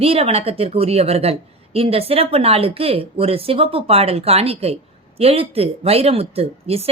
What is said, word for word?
வீர வணக்கத்திற்கு உரியவர்கள். இந்த சிறப்பு நாளுக்கு ஒரு சிவப்பு பாடல் காணிக்கை. எழுத்து வைரமுத்து, இசை